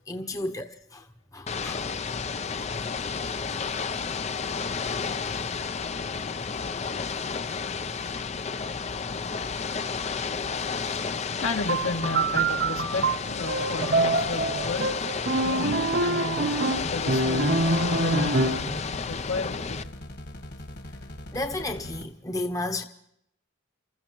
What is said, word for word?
intuitive. And a different uh, kind of respect uh, for the natural world. That is uh, required. Definitely, they must